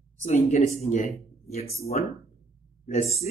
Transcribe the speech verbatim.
so இங்கே என்ன செய்யுங்க எக்ஸ் ஒன் ப்ளஸ்